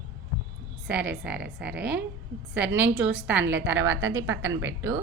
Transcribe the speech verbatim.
సరే సరే సరే సరే నేను చూస్తానులే, తర్వాత అది పక్కన పెట్టు.